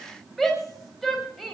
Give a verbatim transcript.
Mister